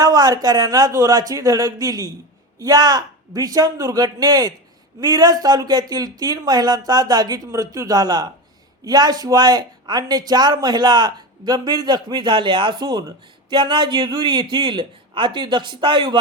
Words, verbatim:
वारकऱ्यांना जोराची धडक दिली. या भीषण दुर्घटनेत मिरज तालुक्यातील तीन महिलांचा जागीच मृत्यू झाला. याशिवाय अन्य चार महिला गंभीर जखमी झाल्या असून त्यांना जेजुरी येथील अतिदक्षता विभाग